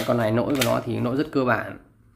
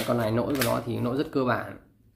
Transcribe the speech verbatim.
Con này lỗi của nó thì lỗi rất cơ bản.